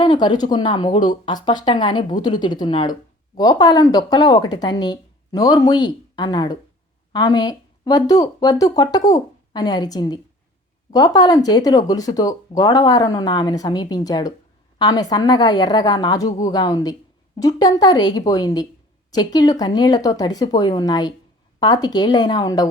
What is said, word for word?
తను కరుచుకున్న మొగుడు అస్పష్టంగానే బూతులు తిడుతున్నాడు. గోపాలం డొక్కలో ఒకటి తన్ని నోర్ముయ్యి అన్నాడు. ఆమె వద్దు వద్దు కొట్టకు అని అరిచింది. గోపాలం చేతిలో గొలుసుతో గోడవారనున్న ఆమెను సమీపించాడు. ఆమె సన్నగా ఎర్రగా నాజూగుగా ఉంది. జుట్టంతా రేగిపోయింది. చెక్కిళ్లు కన్నీళ్లతో తడిసిపోయి ఉన్నాయి. పాతికేళ్లైనా ఉండవు.